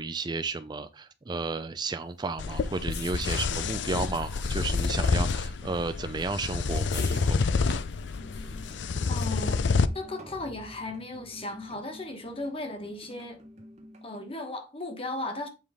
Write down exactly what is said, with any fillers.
一些什么呃想法吗？或者你有些什么目标吗？就是你想要呃怎么样生活吗？以后？哦，那个倒也还没有想好，但是你说对未来的一些呃愿望目标啊，但